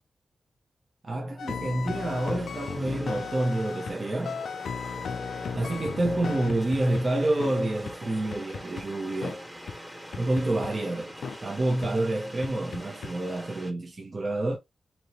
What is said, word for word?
Acá en Argentina ahora estamos medio en otoño lo que sería. Así que está como días de calor, días de frío, días de lluvia. Un poquito variado. Tampoco calor extremo, máximo de hacer veinticinco grados.